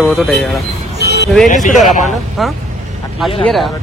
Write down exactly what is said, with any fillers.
పోతుంటాయి. నువ్వేం తీసుకుంటావు పండు?